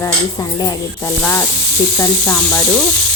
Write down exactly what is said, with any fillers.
ಅದು Sunday ಆಗಿತ್ತಲ್ವಾ, chicken sambar